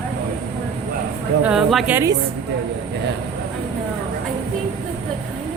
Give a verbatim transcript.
Uh, like Eddie's? Yeah. I know. I think that the kind